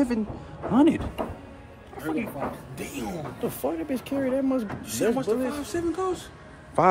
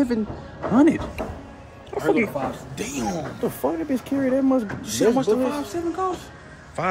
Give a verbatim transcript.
seven hundred. Damn. The fuck that bitch carry that much? That much the five seven cost?